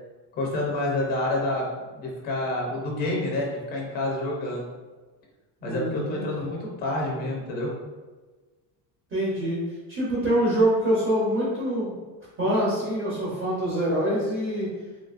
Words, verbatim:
Gostando mais da, da área da, de ficar, do game, né? De ficar em casa jogando. Mas é porque eu tô Uhum. entrando muito tarde mesmo, entendeu? Entendi. Tipo, tem um jogo que eu sou muito fã, assim, eu sou fã dos heróis e